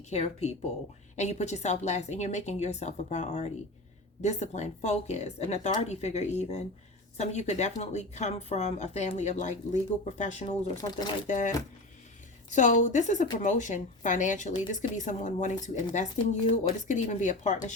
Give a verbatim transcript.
care of people, and you put yourself last, and you're making yourself a priority. Discipline, focus, an authority figure even. Some of you could definitely come from a family of like legal professionals or something like that. So this is a promotion financially. This could be someone wanting to invest in you, or this could even be a partnership